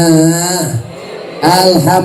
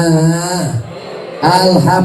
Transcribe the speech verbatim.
alhamdulillah.